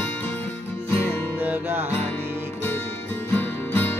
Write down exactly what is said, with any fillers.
जिंदगानी